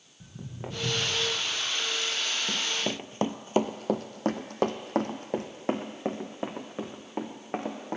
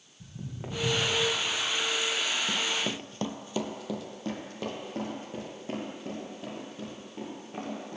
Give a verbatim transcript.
(no speech)